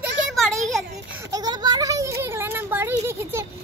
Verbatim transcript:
দেখে বড়ই গেছে, এগুলো বড় হয়ে গেছে, এগুলো না বড়ই রেখেছে।